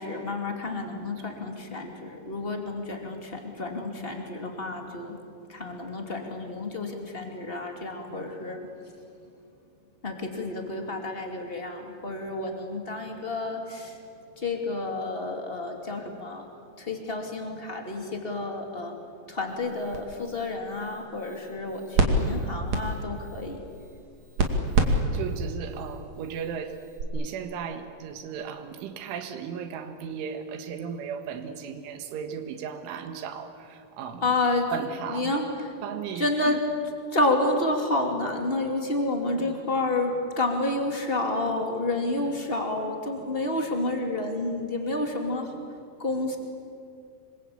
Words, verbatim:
是慢慢看看能不能转成全职。如果能转成全转成全职的话，就看看能不能转成永久性全职啊，这样或者是啊给自己的规划大概就是这样，或者是我能当一个这个呃叫什么推销信用卡的一些个呃团队的负责人啊，或者是我去银行啊都可以。就只是呃，我觉得你现在只是嗯一开始因为刚毕业，而且又没有本地经验，所以就比较难找嗯啊你啊你真的找工作好难呢，尤其我们这块儿岗位又少，人又少，都没有什么人，也没有什么公司。